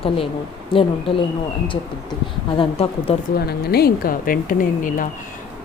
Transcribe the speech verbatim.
ఉండలేను నేను ఉండలేను అని చెప్పిద్ది. అదంతా కుదరదు అనగానే ఇంకా వెంటనే ఇలా